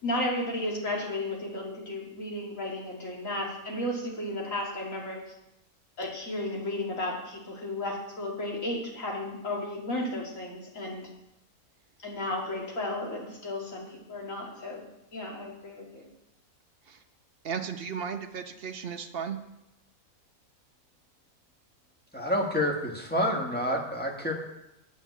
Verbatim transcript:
not everybody is graduating with the ability to do reading, writing, and doing math. And realistically, in the past, I remember like hearing and reading about people who left school at grade eight having already learned those things, and and now grade twelve, and still some people are not. So yeah, I agree with you. Anson, do you mind if education is fun? I don't care if it's fun or not. I care.